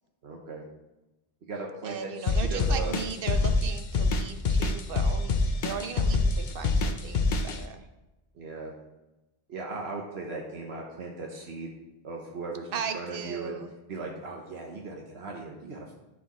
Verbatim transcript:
Okay. You gotta plant And, that you know, they're seed just of, like uh me, they're looking to leave too, but only they're only gonna leave if they find something better. Yeah. Yeah, I I would play that game. I'd plant that seed of whoever's in I front of you and do. be like, "Oh, yeah, you gotta get out of here. You gotta f"